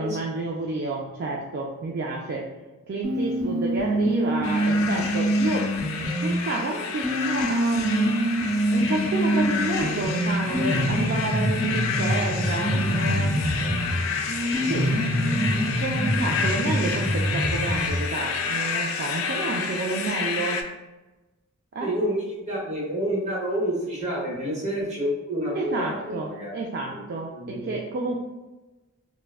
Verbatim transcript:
Immagino pure io, certo, mi piace. Clint Eastwood che arriva e certo, io pensavo anche in una un cartone animato ormai per andare all'Inghilterra, in sì, c'era un sacco, Colonnello forse è troppo grande, l'età, non so, non so neanche Colonnello, eh? Un militare o un caro un ufficiale dell'esercito, una Esatto, esatto, e che comunque